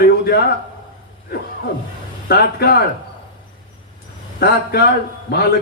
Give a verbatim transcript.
येऊ द्या. तात्काळ तात्काळ महाल